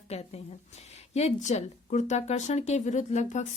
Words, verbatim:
कहते हैं। यह जल गुरुत्वाकर्षण के विरुद्ध लगभग